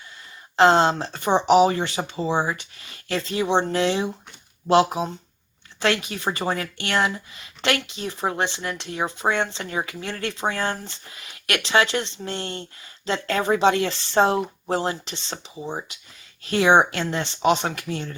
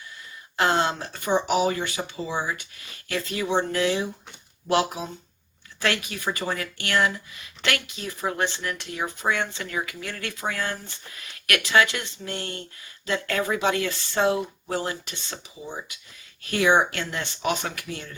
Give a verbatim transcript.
um, for all your support. If you were new, welcome. Thank you for joining in. Thank you for listening to your friends and your community friends. It touches me that everybody is so willing to support here in this awesome community.